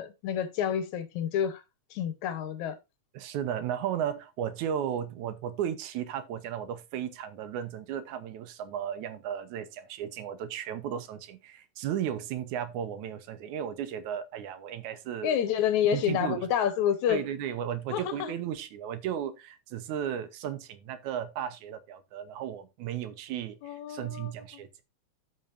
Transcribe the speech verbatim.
那个教育水平就挺高的。是的，然后呢，我就我我对其他国家呢，我都非常的认真，就是他们有什么样的这些奖学金，我都全部都申请，只有新加坡我没有申请，因为我就觉得，哎呀，我应该是因为你觉得你也许拿不到，是不是？对对对，我我我就不会被录取了，我就只是申请那个大学的表格，然后我没有去申请奖学金。